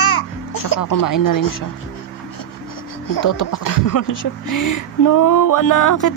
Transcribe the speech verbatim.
Tsaka kumain na rin siya. Nagtotopak na naman siya. No, anak.